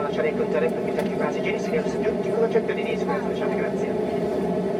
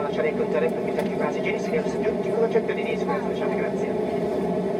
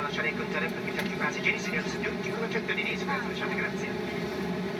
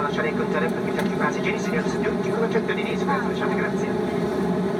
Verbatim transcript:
Lasciare il contatore per i passeggeri, segnalo su tutti, come accetto di disco, lasciate grazie.